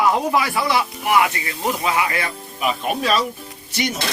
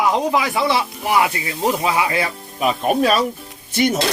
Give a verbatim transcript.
好快手啦！哇，直情唔好同佢客氣啊！嗱，咁樣煎好